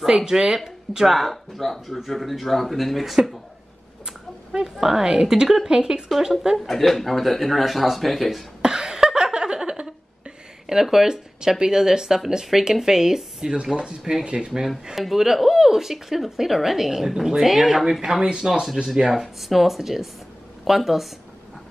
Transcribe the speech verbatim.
Drop. Say drip, drop. Drop, drip, drippity, drop, and then you make a circle. High five. Did you go to pancake school or something? I did. I went to International House of Pancakes. And of course, Chappie does their stuff in his freaking face. He just loves these pancakes, man. And Buddha, ooh, she cleared the plate already. The plate. Yeah, how many how many sausages did you have? Sausages. ¿Cuántos?